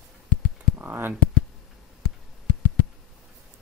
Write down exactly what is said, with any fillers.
Come on.